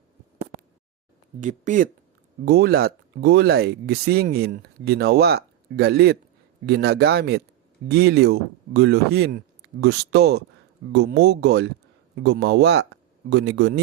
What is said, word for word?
gipit, gulat, gulay, gisingin, ginawa, galit, ginagamit, giliw, guluhin, gusto, gumugol, gumawa, guni-guni.